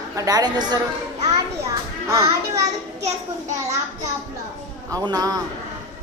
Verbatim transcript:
మరి డాడీ ఏం చేస్తారు? అవునా,